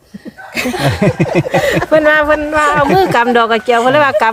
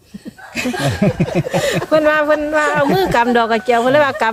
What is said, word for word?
เพิ่นว่าเพิ่นว่าเอามือกำดอกกระเจียวเพิ่นเลยว่ากำ